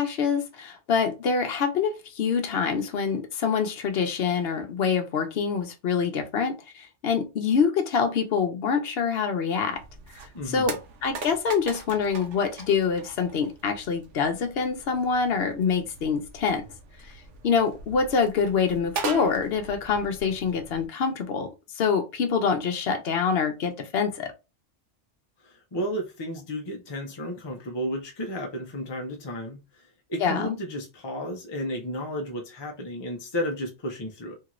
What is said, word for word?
clashes, but there have been a few times when someone's tradition or way of working was really different, and you could tell people weren't sure how to react. So Mhm. I guess I'm just wondering what to do if something actually does offend someone or makes things tense. You know, what's a good way to move forward if a conversation gets uncomfortable so people don't just shut down or get defensive? Well, if things do get tense or uncomfortable, which could happen from time to time, it can Yeah. help to just pause and acknowledge what's happening instead of just pushing through it.